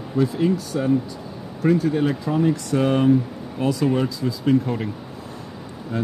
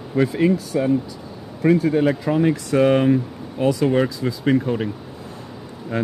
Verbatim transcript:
with inks and printed electronics, um, also works with spin coating.